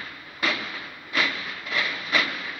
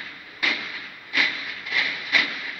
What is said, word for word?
(no speech)